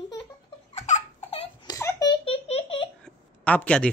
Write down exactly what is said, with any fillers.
आप क्या देख